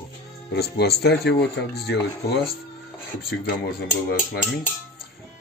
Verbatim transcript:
распластать его так, сделать пласт, чтобы всегда можно было отломить.